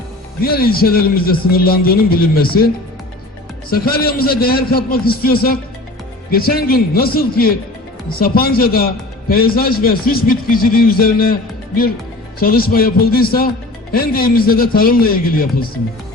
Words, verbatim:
diğer ilçelerimizde sınırlandığının bilinmesi, Sakarya'mıza değer katmak istiyorsak, geçen gün nasıl ki Sapanca'da peyzaj ve süs bitkiciliği üzerine bir çalışma yapıldıysa, Hendek'imizde de tarımla ilgili yapılsın.